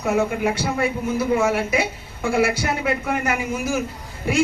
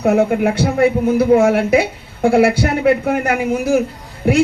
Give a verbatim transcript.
ఒక లక్ష్యం వైపు ముందు పోవాలంటే ఒక లక్ష్యాన్ని పెట్టుకొని దాని ముందు